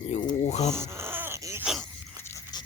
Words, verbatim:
อยู่ครับ